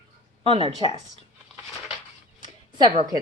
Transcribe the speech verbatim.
on their chest. Several kids